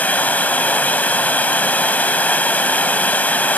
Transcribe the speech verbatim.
(no speech)